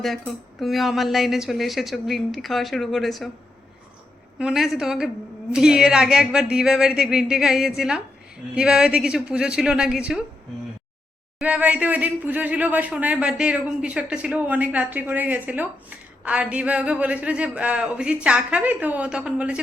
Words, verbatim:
দেখো তুমিও আমার লাইনে চলে এসেছো, গ্রিন টি খাওয়া শুরু করেছো। মনে আছে তোমাকে বিয়ের আগে একবার দিবা বাড়িতে গ্রিন টি খাইয়েছিলাম? দিবা বাড়িতে কিছু পুজো ছিল না কিছু, দিবা বাড়িতে ওই দিন পুজো ছিল বা সোনার বার্থডে এরকম কিছু একটা ছিল, অনেক রাত্রি করে গেছিলো। আর দিবা ওকে বলেছিল যে অভিজিৎ চা খাবি, তো তখন বলেছিল